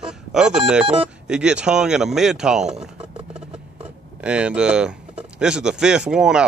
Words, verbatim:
other nickel, it gets hung in a mid-tone. And uh, this is the fifth one I